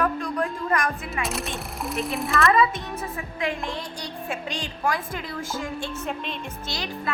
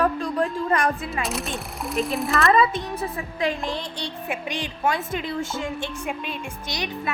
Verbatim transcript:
अक्टूबर two thousand nineteen. लेकिन धारा तीन सौ सत्तर ने एक सेपरेट कॉन्स्टिट्यूशन, एक सेपरेट स्टेट